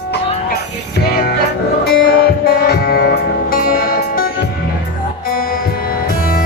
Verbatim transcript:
(no speech)